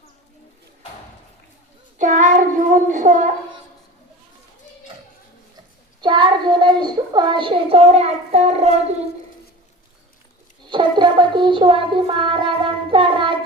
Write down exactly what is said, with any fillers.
चार जून सोळा चार जुलै सोळाशे चौऱ्याहत्तर रोजी छत्रपती शिवाजी महाराजांचा राज्य